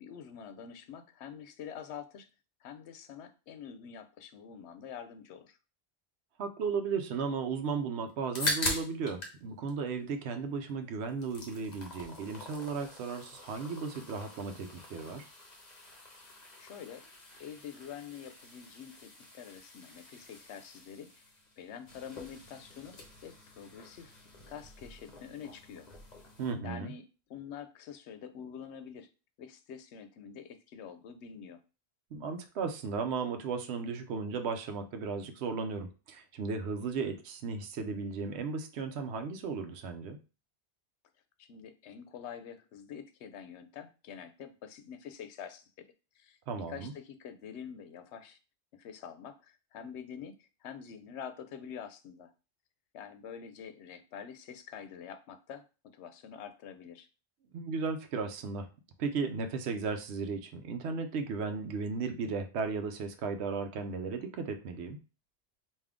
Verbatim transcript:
Bir uzmana danışmak hem riskleri azaltır hem de sana en uygun yaklaşımı bulmanda yardımcı olur. Haklı olabilirsin ama uzman bulmak bazen zor olabiliyor. Bu konuda evde kendi başıma güvenle uygulayabileceğim, bilimsel olarak zararsız hangi basit rahatlama teknikleri var? Şöyle, evde güvenle yapabileceğin teknikler arasında nefes egzersizleri, beden tarama meditasyonu ve progresif kas keşfetme öne çıkıyor. Hı hı. Yani bunlar kısa sürede uygulanabilir ve stres yönetiminde etkili olduğu biliniyor. Mantıklı aslında ama motivasyonum düşük olunca başlamakta birazcık zorlanıyorum. Şimdi hızlıca etkisini hissedebileceğim en basit yöntem hangisi olurdu sence? Şimdi en kolay ve hızlı etki eden yöntem genellikle basit nefes egzersizleri. Birkaç Tamam. dakika derin ve yavaş nefes almak hem bedeni hem zihni rahatlatabiliyor aslında. Yani böylece rehberli ses kaydıyla yapmak da motivasyonu arttırabilir. Güzel fikir aslında. Peki nefes egzersizleri için internette güven, güvenilir bir rehber ya da ses kaydı ararken nelere dikkat etmeliyim?